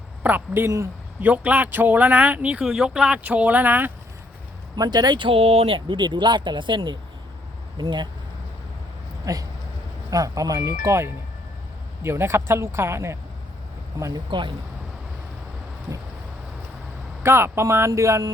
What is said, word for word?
ปรับดินยกลากโชว์แล้วนะนี่คือยกลากโชว์แล้วนะมันจะได้โชว์เนี่ยดูเดี๋ยวดูลากแต่ละเส้นนี่เป็นไงไอ้อ่าประมาณนิ้วก้อยเนี่ยเดี๋ยวนะครับถ้าลูกค้าเนี่ยประมาณนิ้วก้อยเนี่ยก็ประมาณเดือน